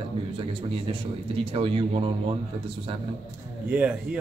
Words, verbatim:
News, I guess, when he initially, did he tell you one-on-one that this was happening? Yeah, he